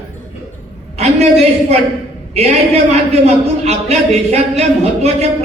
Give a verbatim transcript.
अन्य देशपट ए आयच्या माध्यमातून आपल्या देशातल्या महत्वाच्या